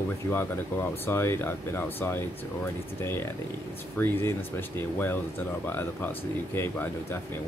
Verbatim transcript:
If you are going to go outside, I've been outside already today and it's freezing, especially in Wales. I don't know about other parts of the U K, but I know definitely in